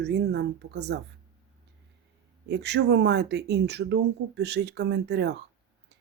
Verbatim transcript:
він нам показав. Якщо ви маєте іншу думку, пишіть в коментарях.